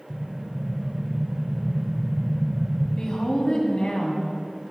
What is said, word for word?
Behold it now.